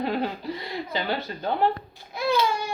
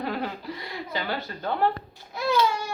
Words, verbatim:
Це ми вже вдома.